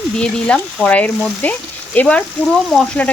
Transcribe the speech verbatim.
দিয়ে দিলাম কড়াইয়ের মধ্যে। এবার পুরো মশলাটা